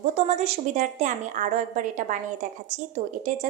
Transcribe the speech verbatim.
তোমাদের সুবিধার্থে আমি আরও একবার এটা বানিয়ে দেখাচ্ছি। তো এটা